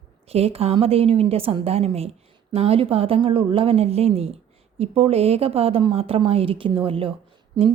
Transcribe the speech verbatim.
ഹേ കാമധേനുവിൻ്റെ സന്താനമേ, നാലു പാദങ്ങൾ ഉള്ളവനല്ലേ നീ? ഇപ്പോൾ ഏകപാദം മാത്രമായിരിക്കുന്നുവല്ലോ. നിന്റെ